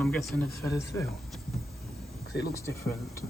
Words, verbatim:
I'm guessing it's for the sale because it looks different.